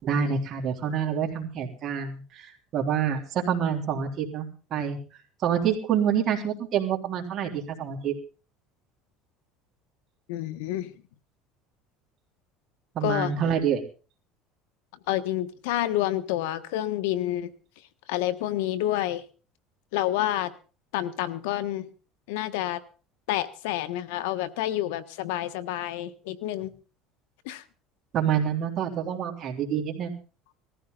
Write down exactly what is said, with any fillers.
ได้เลยค่ะเดี๋ยวคราวหน้าเราไว้ทำแผนการแบบว่าสักประมาณสองอาทิตย์เนาะไปสองอาทิตย์คุณวันนี้ทางคิดว่าต้องเตรียมงบประมาณเท่าไหร่ดีคะสองอาทิตย์อืมประก็มาณเท่าไหร่ดีเอ่ยเอาจริงถ้ารวมตั๋วเครื่องบินอะไรพวกนี้ด้วย เราว่าต่ำๆก็น่าจะแตะแสนไหมคะเอาแบบถ้าอยู่แบบสบายๆนิดนึงประมาณนั้นเนาะก็อาจจะต้องวางแผนดีๆนิดนึง